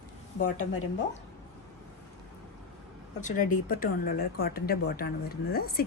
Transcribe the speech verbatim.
Bottom വരുമ്പോൾ കുറച്ചുകൂടെ deeper ടോണിലുള്ള കോട്ടൻ്റെ ബോട്ടമാണ് വരുന്നത്.